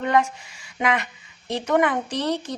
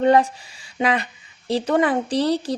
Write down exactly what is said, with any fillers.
Nah, itu nanti kita